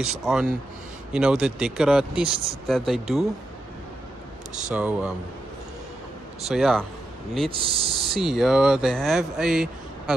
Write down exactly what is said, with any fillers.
based on, you know, the DEKRA tests that they do. So um so yeah, let's see. Uh they have a, a